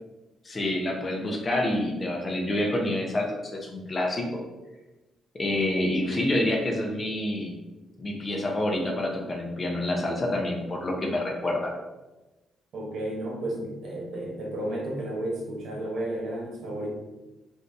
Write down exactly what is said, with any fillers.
Sí, la puedes buscar y te va a salir Lluvia con Nieve Salsa, o sea, es un clásico. Eh, y sí, yo diría que esa es mi, mi pieza favorita para tocar el piano en la salsa también, por lo que me recuerda. Ok, no, pues eh, te, te prometo que la voy a escuchar, la voy a agregar a mis favoritos.